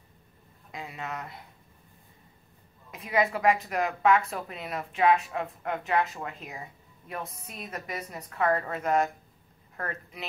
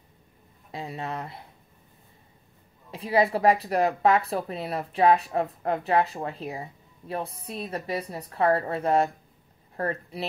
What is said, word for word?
And uh, if you guys go back to the box opening of Josh of, of Joshua here, you'll see the business card or the her name.